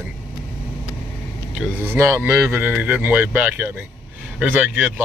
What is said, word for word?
because it's not moving and he didn't wave back at me. There's that good